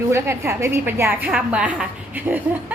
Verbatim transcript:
ดูแล้วกันค่ะไม่มีปัญญาข้ามมา